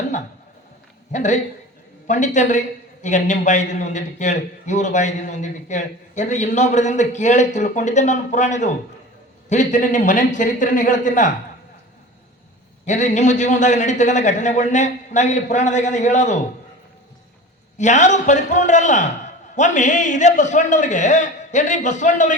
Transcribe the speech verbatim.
ಏನ್ರಿ ಪಂಡಿತೇನ್ರಿ ಈಗ ನಿಮ್ಮ ಬಾಯಿದಿಂದ ಒಂದಿಟ್ಟು ಕೇಳಿ ಇವ್ರ ಬಾಯಿದಿಂದ ಒಂದಿಟ್ಟು ಕೇಳಿ ಏನ್ರಿ ಇನ್ನೊಬ್ಬರದಿಂದ ಕೇಳಿ ತಿಳ್ಕೊಂಡಿದ್ದೆ ನನ್ನ ಪುರಾಣಿದು ತಿಳಿತೀನಿ. ನಿಮ್ಮ ಮನೆ ಚರಿತ್ರೆನೇ ಹೇಳ್ತೀನ ಏನ್ರಿ ನಿಮ್ಮ ಜೀವನದಾಗ ನಡೀತಕ್ಕಂಥ ಘಟನೆಗಳನ್ನೇ ನಾವಿಲ್ಲಿ ಪುರಾಣದಾಗ ಹೇಳೋದು. ಯಾರು ಪರಿಪೂರ್ಣರಲ್ಲ. ಒಮ್ಮೆ ಇದೇ ಬಸವಣ್ಣವ್ರಿಗೆ ಏನ್ರಿ ಬಸವಣ್ಣವ್ರಿಗೆ